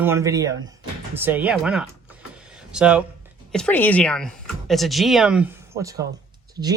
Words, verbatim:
one video and say, yeah, why not? So it's pretty easy on, it's a G M, what's it called?